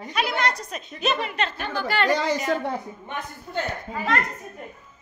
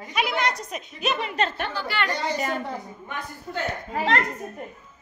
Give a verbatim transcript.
खाली माचीस आहे एक मिनिट धरते गाडी माचीस कुठे आहे माचीस येते